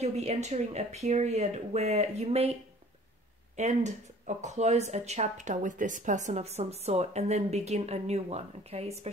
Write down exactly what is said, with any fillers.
You'll be entering a period where you may end or close a chapter with this person of some sort and then begin a new one, okay? Especially